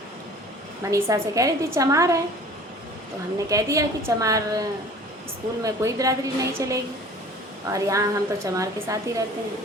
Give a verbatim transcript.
मनीषा से कह रही थी चमार है, तो हमने कह दिया कि चमार स्कूल में कोई बिरादरी नहीं चलेगी और यहाँ हम तो चमार के साथ ही रहते हैं।